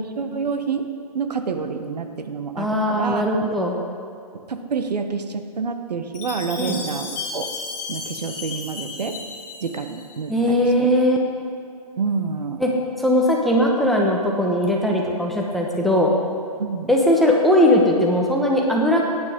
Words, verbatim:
商用品のカテゴリーになってるのもあるから、なるほど。たっぷり日焼けしちゃったなっていう日はラベンダーを化粧水に混ぜて直に塗ったりして、えーうん、えそのさっき枕のとこに入れたりとかおっしゃってたんですけど、うん、エッセンシャルオイルって言ってもそんなに油